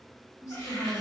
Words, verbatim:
Just imagine